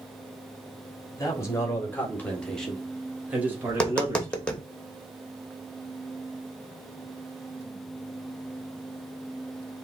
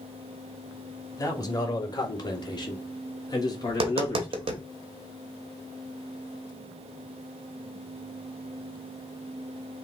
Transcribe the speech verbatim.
That was not on a cotton plantation, and is part of another story.